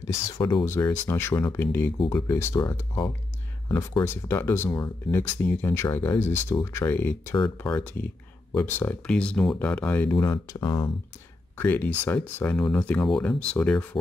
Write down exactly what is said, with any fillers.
This is for those where it's not showing up in the Google Play Store at all. And of course, if that doesn't work, the next thing you can try, guys, is to try a third-party website. Please note that I do not um, create these sites. I know nothing about them, so therefore